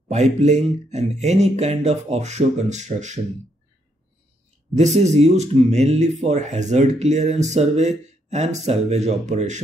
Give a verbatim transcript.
pipelaying, and any kind of offshore construction. This is used mainly for hazard clearance survey and salvage operations.